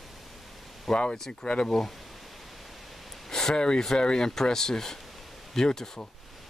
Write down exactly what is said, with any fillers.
Wow, it's incredible. Very, very impressive. Beautiful.